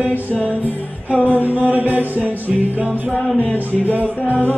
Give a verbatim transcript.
How I'm not a vixen, she comes round and she goes down.